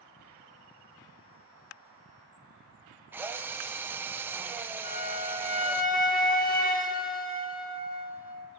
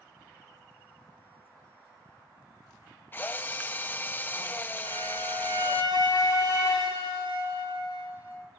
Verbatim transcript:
(no speech)